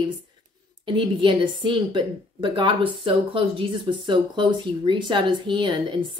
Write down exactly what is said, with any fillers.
and he began to sink, but, but God was so close. Jesus was so close. He reached out his hand and